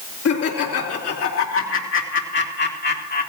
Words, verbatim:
(no speech)